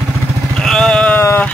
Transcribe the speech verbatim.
Uh...